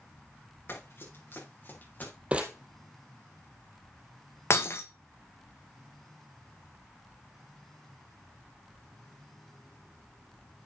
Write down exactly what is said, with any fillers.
(no speech)